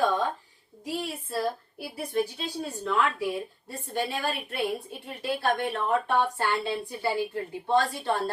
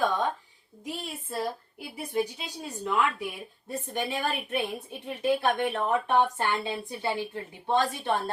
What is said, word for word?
Uh, This, uh, if this vegetation is not there, this whenever it rains, it will take away lot of sand and silt and it will deposit on the